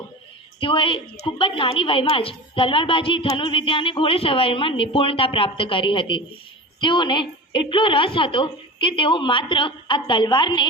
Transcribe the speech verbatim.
તેઓએ ખૂબ જ નાની વયમાં જ તલવારબાજી, ધનુર્વિદ્યા અને ઘોડેસવારીમાં નિપુણતા પ્રાપ્ત કરી હતી. તેઓને એટલો રસ હતો કે તેઓ માત્ર આ તલવારને